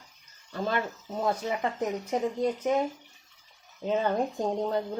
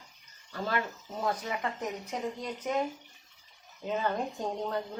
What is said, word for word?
আমার মশলাটা তেল ছেড়ে দিয়েছে। এবার আমি চিংড়ি মাছগুলো